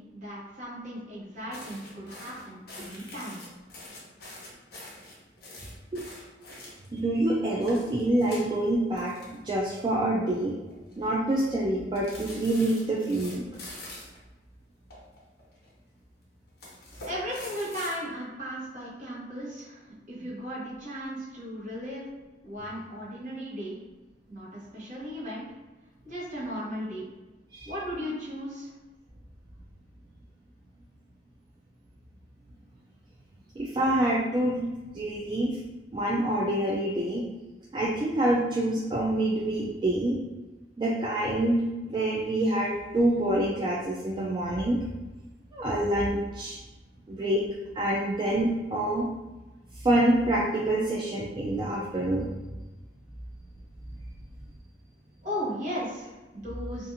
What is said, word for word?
that something exciting could happen anytime. Do you ever feel like going back just for a day? Not to study, but to relive the feeling. Every single time I pass by campus, if you got the chance to relive one ordinary day, not a special event, just a normal day, what would you choose? If I had to relive one ordinary day, I think I would choose a midweek day, the kind where we had two boring classes in the morning, a lunch break, and then a fun practical session in the afternoon. Oh, yes, those